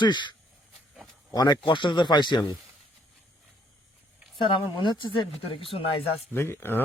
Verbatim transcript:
বত্রিশ অনেক কষ্ট পাইছি আমি। স্যার আমার মনে হচ্ছে যে ভিতরে কিছু নাই, জাস্ট